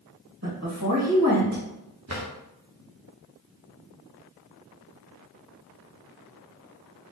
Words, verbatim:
But before he went,